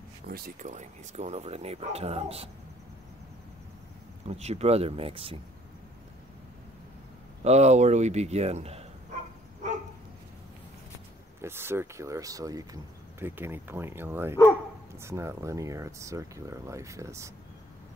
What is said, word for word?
Where's he going? He's going over to neighbor Tom's. What's your brother, Maxie? Oh, where do we begin? It's circular, so you can pick any point you like. It's not linear, it's circular, life is.